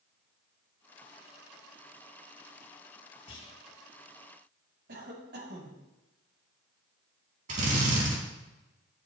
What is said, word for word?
(no speech)